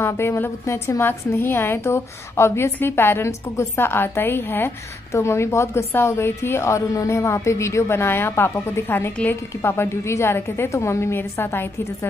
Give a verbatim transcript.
वहाँ पे मतलब उतने अच्छे मार्क्स नहीं आए तो ऑब्वियसली पेरेंट्स को गुस्सा आता ही है। तो मम्मी बहुत गुस्सा हो गई थी और उन्होंने वहाँ पे वीडियो बनाया पापा को दिखाने के लिए, क्योंकि पापा ड्यूटी जा रखे थे। तो मम्मी मेरे साथ आई थी रिजल्ट